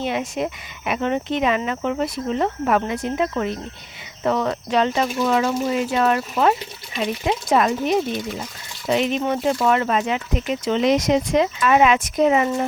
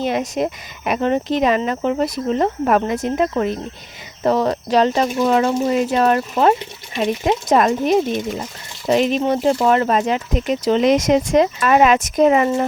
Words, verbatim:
নিয়ে আসে। এখনও কি রান্না করব সেগুলো ভাবনা চিন্তা করিনি। তো জলটা গরম হয়ে যাওয়ার পর হাঁড়িতে চাল ধুয়ে দিয়ে দিলাম। তো এরই মধ্যে বর বাজার থেকে চলে এসেছে। আর আজকে রান্না